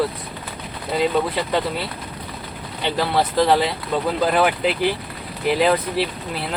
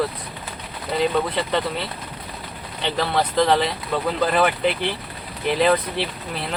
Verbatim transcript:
तर हे बघू शकता तुम्ही, एकदम मस्त झालं आहे. बघून बरं वाटतं की गेल्या वर्षी जी मेहनत